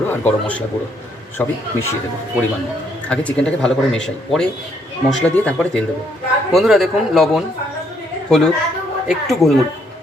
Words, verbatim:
আর গরম মশলা গুঁড়ো সবই মিশিয়ে দেবো পরিমাণ মতো। আগে চিকেনটাকে ভালো করে মেশাই, পরে মশলা দিয়ে তারপরে তেল দেবো। বন্ধুরা দেখুন, লবণ, হলুদ, একটু গোলমরিচ